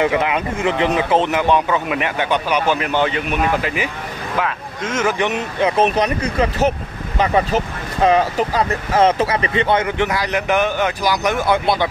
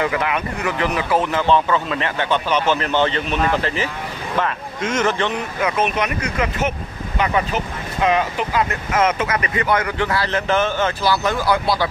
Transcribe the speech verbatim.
กระดานที่รถยนต์โกนบองปลอมเหมือนเนี้ยแต่ก่อนเราพอมีมายังมุนในประเทศนี้บ่าคือรถยนต์โกนก่อนนี่คือกระทบบ่ากระทบตุกอัดตุกอัดติดพิบออยรถยนต์ไฮแลนเดอร์ฉลองซื้อออยบอลต่อ